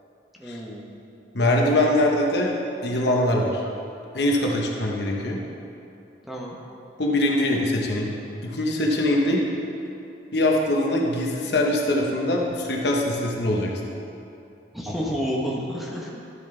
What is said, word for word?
Merdivenlerde de yılanlar var. En üst kata çıkman gerekiyor. Tamam. Bu birinci seçeneğin. İkinci seçeneğinde bir haftalığına gizli servis tarafından suikast listesinde olacaksın.